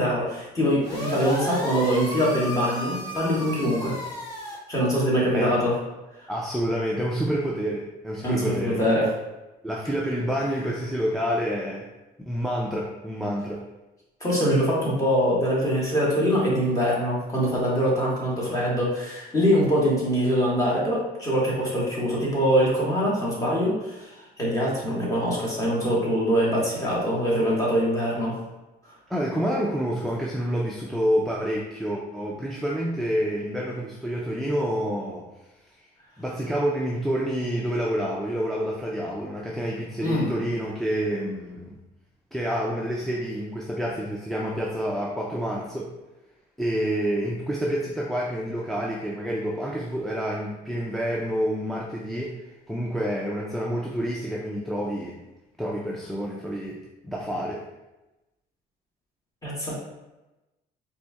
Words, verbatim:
tipo mi capita un sacco in fila per il bagno, parli con chiunque. Cioè non so se ti è mai capitato. Assolutamente, è un superpotere. È un superpotere. Superpotere. La fila per il bagno in qualsiasi locale è un mantra, un mantra. Forse l'ho fatto un po' durante l'università a Torino e d'inverno, quando fa davvero tanto tanto freddo. Lì un po' ti intimidito ad andare, però c'è qualche posto chiuso, tipo il Comara, se non sbaglio, e gli altri non ne conosco, sai, non so tu dove hai bazzicato, dove hai frequentato d'inverno. Ah, il Comare lo conosco, anche se non l'ho vissuto parecchio. Principalmente l'inverno che ho vissuto io a Torino, bazzicavo nei dintorni dove lavoravo. Io lavoravo da Fra Diavolo, una catena di pizzerie di Mm. Torino che, che ha una delle sedi in questa piazza che si chiama Piazza quattro Marzo. E in questa piazzetta qua è pieno di locali che magari dopo, anche se era in pieno inverno, un martedì, comunque è una zona molto turistica, quindi trovi, trovi persone, trovi da fare. Piazza